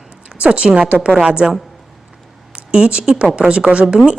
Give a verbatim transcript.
Co ci na to poradzę? Idź i poproś go, żeby mi